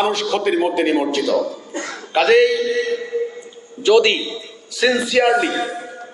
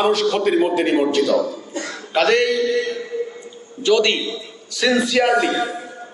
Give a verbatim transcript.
মানুষ ক্ষতির মধ্যে নিমজ্জিত। কাজেই যদি সিনসিয়ারলি